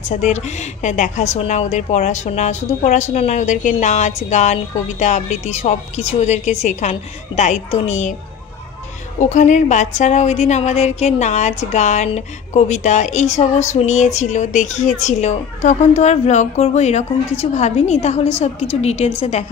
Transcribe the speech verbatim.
বাচ্চাদের দেখাশোনা, ওদের পড়াশোনা, শুধু পড়াশোনা নয়, ওদেরকে নাচ গান কবিতা আবৃত্তি সব কিছু ওদেরকে শেখান দায়িত্ব নিয়ে। ওখানের বাচ্চারা ওই দিন আমাদেরকে নাচ গান কবিতা এইসবও শুনিয়েছিল, দেখিয়েছিল। তখন তো আর ব্লগ করব এরকম কিছু ভাবিনি, তাহলে সব কিছু ডিটেলসে দেখা